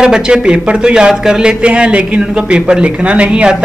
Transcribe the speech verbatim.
बच्चे पेपर तो याद कर लेते हैं लेकिन उनको पेपर लिखना नहीं आता।